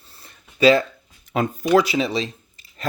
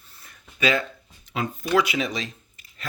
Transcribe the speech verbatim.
that unfortunately